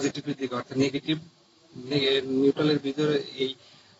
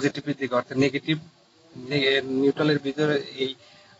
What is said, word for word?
পজিটিভের দিকে অর্থাৎ নেগেটিভ নিউট্রালের ভিতরে এই